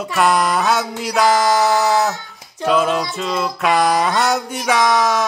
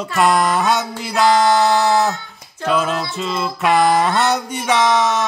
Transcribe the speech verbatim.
축하합니다. 졸업 축하합니다.